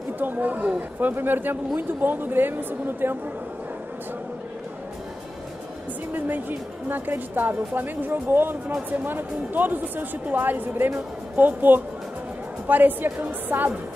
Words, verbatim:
e tomou o gol. Foi um primeiro tempo muito bom do Grêmio, um segundo tempo simplesmente inacreditável. O Flamengo jogou no final de semana com todos os seus titulares e o Grêmio poupou. Parecia cansado.